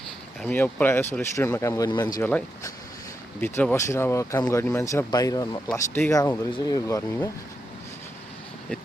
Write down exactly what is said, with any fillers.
हामी अब प्रायः जसो रेस्टुरेन्टमा काम गर्ने मान्छेहरूलाई भित्र बसेर अब काम गर्ने मान्छेलाई बाहिर लास्टै गएको हुँदो रहेछ यो गर्मीमा।